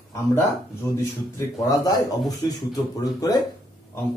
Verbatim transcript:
আমরা যদি সূত্রে করা যায় অবশ্যই সূত্র প্রয়োগ করে